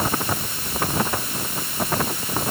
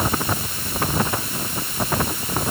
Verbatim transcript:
(no speech)